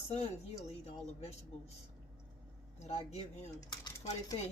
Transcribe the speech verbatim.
Son, he'll eat all the vegetables that I give him. Funny thing,